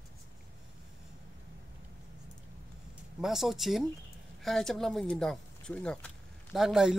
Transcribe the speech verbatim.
Mã số chín hai trăm năm mươi nghìn đồng, chuỗi ngọc đang đầy luôn.